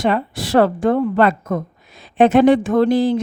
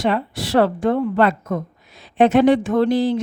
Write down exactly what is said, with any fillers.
একটা শব্দ বাক্য। এখানে ধ্বনি